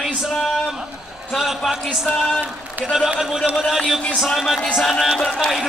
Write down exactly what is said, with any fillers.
Islam ke Pakistan. Kita doakan mudah-mudahan Yuki selamat di sana, berkah hidup.